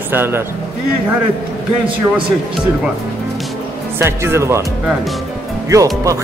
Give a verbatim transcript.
Səhərlər. Deyir, hələ pensiya o səkkiz il var. səkkiz il var? Bəli. Yox, bax,